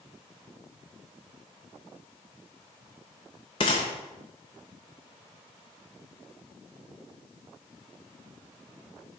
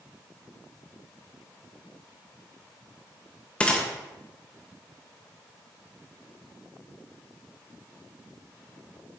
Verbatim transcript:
(no speech)